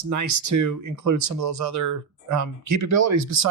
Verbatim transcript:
nice to include some of those other um, capabilities besides